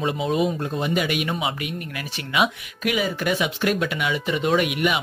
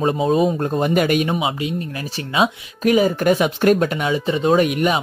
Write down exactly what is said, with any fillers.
மூலமாகவோ உங்களுக்கு வந்து அடையணும் அப்படின்னு நீங்கள் நினச்சிங்கன்னா கீழே இருக்கிற சப்ஸ்கிரைப் பட்டனை அழுத்துறதோடு இல்லாமல்